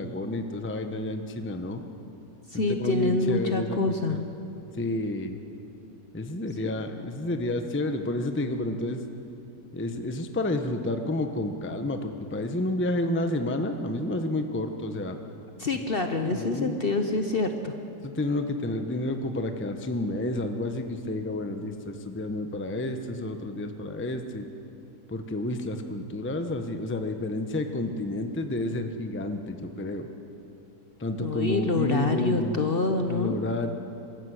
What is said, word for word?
bonito, esa vaina allá en China, ¿no? Un Sí, tema bien tienen chévere mucha esa cosa. cuestión. Sí, ese sería, ese sería chévere, por eso te digo, pero entonces, es- eso es para disfrutar como con calma, porque parece un viaje de una semana, a mí se me hace muy corto, o sea, Sí, claro, en ese ahí sentido sí es cierto. eso tiene uno que tener dinero como para quedarse un mes, algo así que usted diga, bueno, listo, estos días me voy para este, estos otros días para este, porque, uy, las culturas así, o sea, la diferencia de continentes debe ser gigante, yo creo, tanto Uy, como el horario, todo, clima, el ¿no? horario.